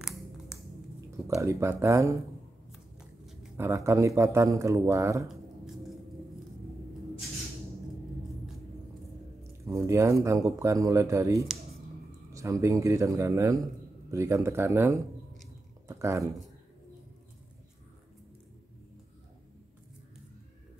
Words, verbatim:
Buka lipatan, arahkan lipatan keluar, kemudian tangkupkan mulai dari samping kiri dan kanan, berikan tekanan, tekan.